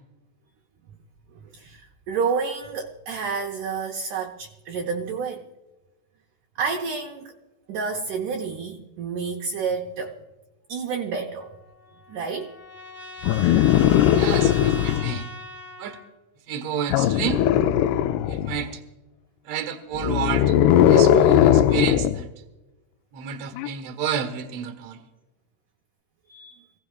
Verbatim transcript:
Rowing has uh, such rhythm to it. I think the scenery makes it even better, right? Yes, definitely. But if you go extreme, it might try the pole vault just to experience that moment of being above everything at all.